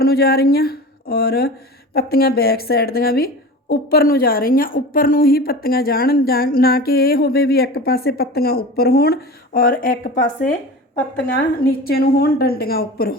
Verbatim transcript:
ਨੂੰ ਜਾ ਰਹੀਆਂ ਔਰ ਪੱਤੀਆਂ ਬੈਕ ਸਾਈਡ ਦੀਆਂ ਵੀ ਉੱਪਰ ਨੂੰ ਜਾ ਰਹੀਆਂ, ਉੱਪਰ ਨੂੰ ਹੀ ਪੱਤੀਆਂ ਜਾਣ, ਨਾ ਕਿ ਇਹ ਹੋਵੇ ਵੀ ਇੱਕ ਪਾਸੇ ਪੱਤੀਆਂ ਉੱਪਰ ਹੋਣ ਔਰ ਇੱਕ ਪਾਸੇ ਪੱਤੀਆਂ ਨੀਚੇ ਨੂੰ ਹੋਣ, ਡੰਡੀਆਂ ਉੱਪਰ